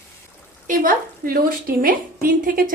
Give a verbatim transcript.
এবার লো স্টিমে তিন থেকে